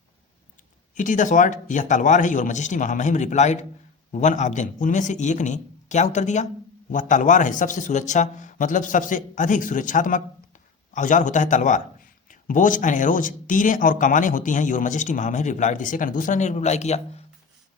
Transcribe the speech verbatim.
It is the sword, यह तलवार है। योर मजेस्टी महामहिम रिप्लाइड वन ऑफ देम, उनमें से एक ने क्या उत्तर दिया? वह तलवार है। सबसे सुरक्षा मतलब सबसे अधिक सुरक्षात्मक औजार होता है तलवार। बोच एंड एरोज, तीरें और कमानें होती हैं। योर मजेस्टी महामहिम रिप्लाइड द सेकंड, दूसरा ने रिप्लाई किया।